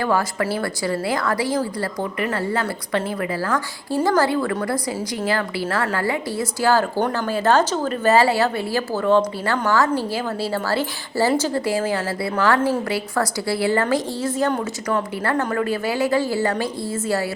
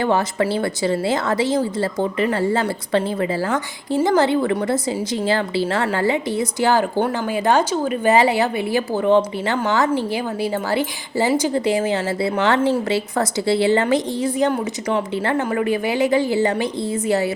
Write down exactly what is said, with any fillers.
Wash பண்ணி வச்சுருந்தேன். அதையும் இதில் போட்டு நல்லா மிக்ஸ் பண்ணி விடலாம். இந்த மாதிரி ஒரு முறை செஞ்சீங்க அப்படின்னா நல்லா டேஸ்டியாக இருக்கும். நம்ம ஏதாச்சும் ஒரு வேலையாக வெளியே போகிறோம் அப்படின்னா மார்னிங்கே வந்து இந்த மாதிரி லஞ்சுக்கு தேவையானது, மார்னிங் பிரேக்ஃபாஸ்ட்டுக்கு எல்லாமே ஈஸியாக முடிச்சிட்டோம் அப்படின்னா நம்மளுடைய வேலைகள் எல்லாமே ஈஸியாகிடும்.